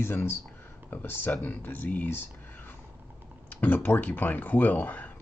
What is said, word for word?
seasons of a sudden disease. And the porcupine quill